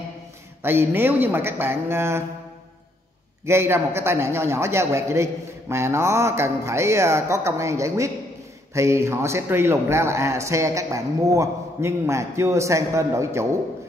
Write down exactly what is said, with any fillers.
Tại vì nếu như mà các bạn uh, gây ra một cái tai nạn nho nhỏ da quẹt vậy đi mà nó cần phải uh, có công an giải quyết thì họ sẽ truy lùng ra là à xe các bạn mua nhưng mà chưa sang tên đổi chủ,